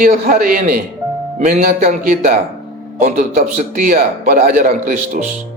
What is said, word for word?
hari ini mengingatkan kita untuk tetap setia pada ajaran Kristus.